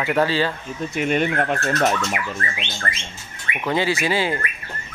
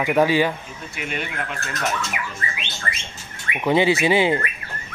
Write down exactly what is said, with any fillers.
Sakit tadi ya? Itu cililin kapas tembak itu materinya panjang-panjang. Pokoknya di sini